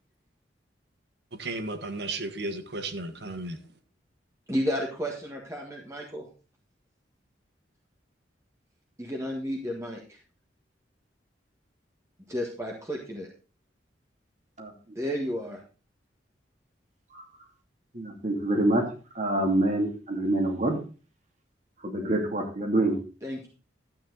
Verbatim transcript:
Who came up? I'm not sure if he has a question or a comment. You got a question or comment, Michael? You can unmute your mic just by clicking it. Uh, there you are. Yeah, thank you very much, uh, men and women of God, for the great work you're doing. Thank you.